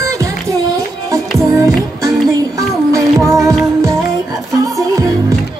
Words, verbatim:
I'm the only one, babe. I fancy you.